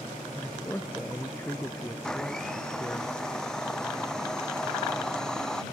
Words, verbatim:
Fourth day, triggered the approach to